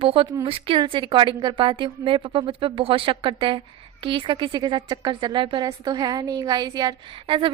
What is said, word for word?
बहुत मुश्किल से रिकॉर्डिंग कर पाती हूँ। मेरे पापा मुझ पर बहुत शक करते हैं कि इसका किसी के साथ चक्कर चल रहा है, पर ऐसा तो है नहीं गाइस यार। ऐसा